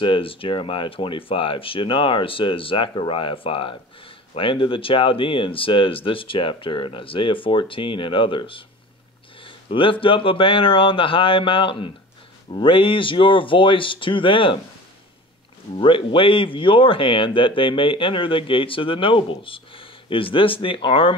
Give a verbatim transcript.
says Jeremiah twenty-five. Shinar says Zechariah five. Land of the Chaldeans says this chapter, and Isaiah fourteen and others. Lift up a banner on the high mountain. Raise your voice to them. Ra wave your hand that they may enter the gates of the nobles. Is this the army